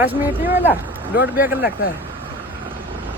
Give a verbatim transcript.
પાંચ મિનિટ નહીં વેલા દોઢ બે કલાક થાય.